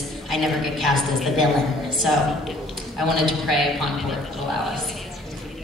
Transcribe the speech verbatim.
I never get cast as the villain. So I wanted to pray upon Court to allow us.